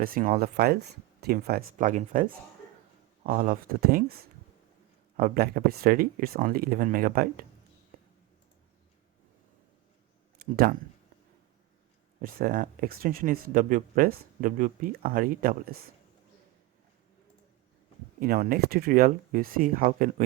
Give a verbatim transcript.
pressing all the files, theme files, plugin files, all of the things. Our backup is ready. It's only eleven megabyte. Done. Its uh, extension is WPress, W P R E S S. In our next tutorial, we will see how can we